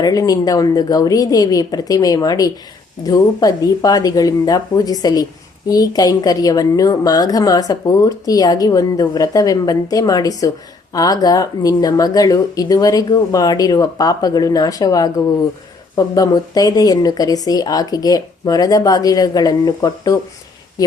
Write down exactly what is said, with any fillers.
ಮರಳಿನಿಂದ ಒಂದು ಗೌರಿದೇವಿ ಪ್ರತಿಮೆ ಮಾಡಿ ಧೂಪ ದೀಪಾದಿಗಳಿಂದ ಪೂಜಿಸಲಿ. ಈ ಕೈಂಕರ್ಯವನ್ನು ಮಾಘ ಮಾಸ ಪೂರ್ತಿಯಾಗಿ ಒಂದು ವ್ರತವೆಂಬಂತೆ ಮಾಡಿಸು. ಆಗ ನಿನ್ನ ಮಗಳು ಇದುವರೆಗೂ ಮಾಡಿರುವ ಪಾಪಗಳು ನಾಶವಾಗುವುವು. ಒಬ್ಬ ಮುತ್ತೈದೆಯನ್ನು ಕರೆಸಿ ಆಕೆಗೆ ಮೊರದ ಬಾಗಿಲುಗಳನ್ನು ಕೊಟ್ಟು